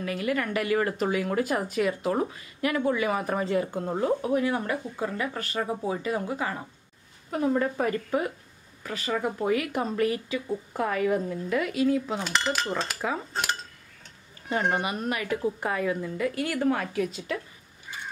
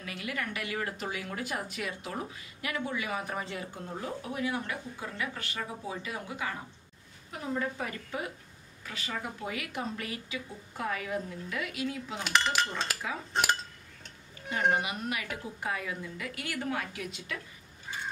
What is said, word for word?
ഉണ്ടെങ്കിൽ രണ്ടല്ലി വെളുത്തുള്ളിയും കൂടി ചതച്ച് ചേർത്തോളൂ. ഞാനിപ്പോൾ ഉള്ളി മാത്രമേ ചേർക്കുന്നുള്ളൂ. അപ്പോൾ ഇനി നമ്മുടെ കുക്കറിൻ്റെ പ്രഷറൊക്കെ പോയിട്ട് നമുക്ക് കാണാം. ഇപ്പോൾ നമ്മുടെ പരിപ്പ് പ്രഷറൊക്കെ പോയി കംപ്ലീറ്റ് കുക്കായി വന്നിട്ടുണ്ട്. ഇനിയിപ്പോൾ നമുക്ക് തുറക്കാം. കണ്ടോ, നന്നായിട്ട് കുക്കായി വന്നിട്ടുണ്ട്. ഇനി ഇത് മാറ്റി വെച്ചിട്ട്